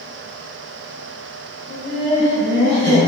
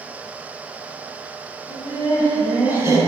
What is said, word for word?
(no speech)